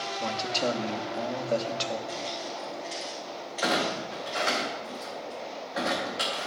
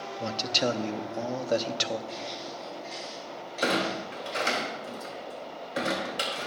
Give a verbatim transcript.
I want to tell you all that he taught me.